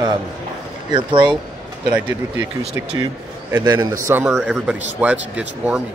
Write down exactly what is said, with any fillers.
um, Air Pro that I did with the acoustic tube. And then in the summer, everybody sweats, it gets warm.